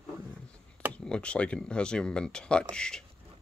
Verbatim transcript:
Looks like it hasn't even been touched.